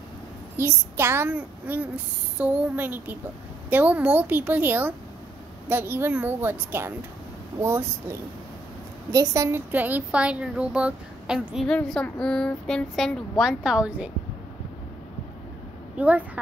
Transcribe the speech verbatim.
He's scamming so many people. There were more people here that even more got scammed. Worstly. They sent twenty-five Robux and even some of them sent one thousand. You guys have